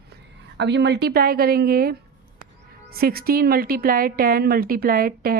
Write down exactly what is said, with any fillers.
अब ये मल्टीप्लाई करेंगे, sixteen multiply ten multiply ten